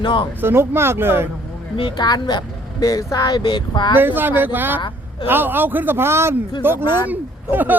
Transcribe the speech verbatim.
น้องสนุกมากเลยมีการแบบเบรกซ้ายเบรกขวาเบรกซ้ายเบรกขวาเอาเอาขึ้นสะพานตกหลุม